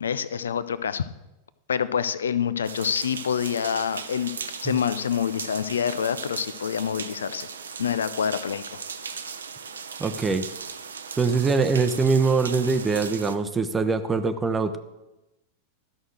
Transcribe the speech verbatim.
¿Ves? Ese es otro caso. Pero pues el muchacho sí podía, él se, se movilizaba en silla de ruedas, pero sí podía movilizarse, no era cuadrapléjico. Ok, entonces en, en este mismo orden de ideas, digamos, ¿tú estás de acuerdo con la